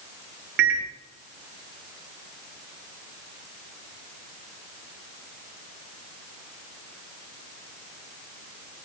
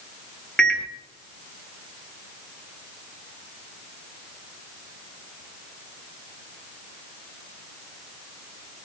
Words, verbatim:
(no speech)